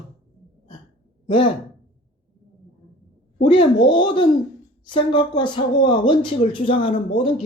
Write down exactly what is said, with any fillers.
왜? 우리의 모든 생각과 사고와 원칙을 주장하는 모든